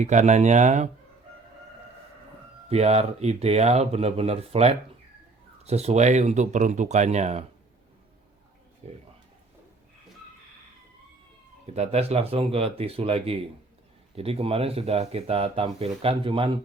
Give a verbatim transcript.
kanannya biar ideal, benar-benar flat sesuai untuk peruntukannya. Oke. Kita tes langsung ke tisu lagi. Jadi kemarin sudah kita tampilkan, cuman